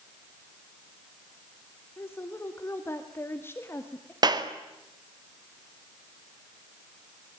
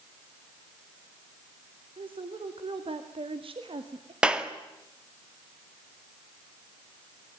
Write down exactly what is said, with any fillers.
There's a little girl back there and she has a